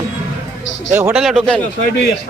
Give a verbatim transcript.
হোটেলে ঢোকেন।